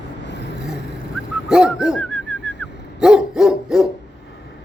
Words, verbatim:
(no speech)